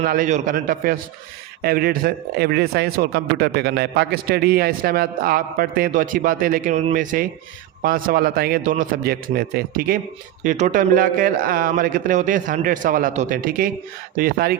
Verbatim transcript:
Knowledge और current affairs, everyday everyday science और computer पे करना है। पाक स्टडी या इस्लाम आप पढ़ते हैं तो अच्छी बात है, लेकिन उनमें से पाँच सवाल आएंगे दोनों सब्जेक्ट्स में से, ठीक है। तो ये टोटल मिलाकर हमारे कितने होते हैं, हंड्रेड सवाल होते हैं, ठीक है। तो ये सारी